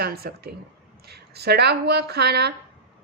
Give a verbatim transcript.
जान सकते हो। सड़ा हुआ खाना